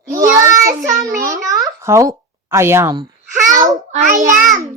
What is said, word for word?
You also may know how I am. How I am.